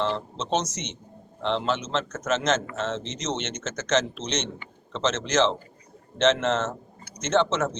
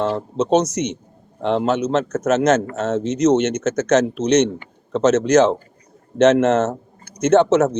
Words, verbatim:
uh, berkongsi uh, maklumat keterangan uh, video yang dikatakan tulen kepada beliau, dan uh, tidak apa lagi